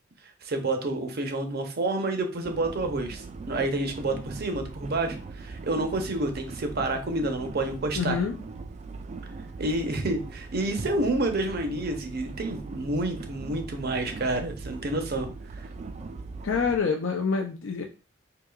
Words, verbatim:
Você bota o feijão de uma forma e depois você bota o arroz. Aí tem gente que bota por cima, outro por baixo. Eu não consigo, eu tenho que separar a comida, não pode encostar. Uhum. E, e isso é uma das manias, e tem muito, muito mais, cara. Você não tem noção. Cara, mas, mas